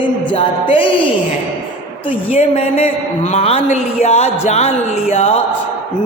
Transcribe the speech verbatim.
जाते ही हैं। तो ये मैंने मान लिया, जान लिया,